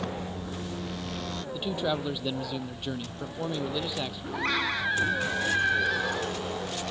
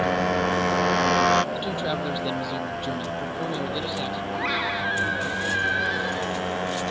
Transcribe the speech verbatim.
The two travelers then resumed their journey, performing religious acts for the week.